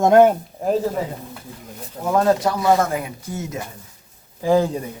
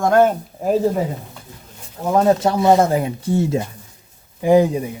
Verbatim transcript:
জানেন এই যে দেখেন ওলানের চামড়াটা দেখেন কি দেয় এই যে দেখেন